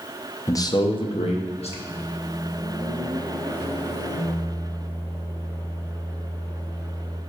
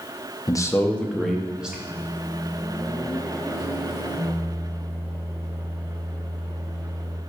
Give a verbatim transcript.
And so the grave is clean.